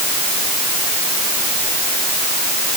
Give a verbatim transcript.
(no speech)